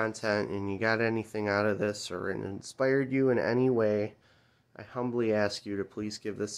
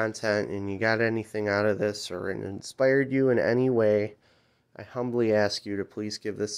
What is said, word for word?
content and you got anything out of this or it inspired you in any way, I humbly ask you to please give this